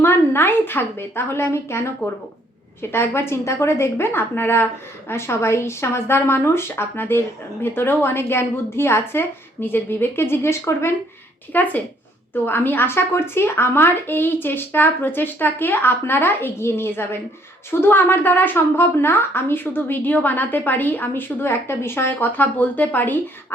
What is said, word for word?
মান নাই থাকবে তাহলে আমি কেন করব? সেটা একবার চিন্তা করে দেখবেন। আপনারা সবাই সমাজদার মানুষ, আপনাদের ভেতরেও অনেক জ্ঞান বুদ্ধি আছে, নিজের বিবেককে জিজ্ঞেস করবেন, ঠিক আছে? তো আমি আশা করছি আমার এই চেষ্টা প্রচেষ্টাকে আপনারা এগিয়ে নিয়ে যাবেন। শুধু আমার দ্বারা সম্ভব না, আমি শুধু ভিডিও বানাতে পারি, আমি শুধু একটা বিষয়ে কথা বলতে পারি,